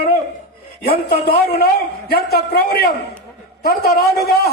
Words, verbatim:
ఎంత దారుణం, ఎంత క్రౌర్యం! తరతరాలుగా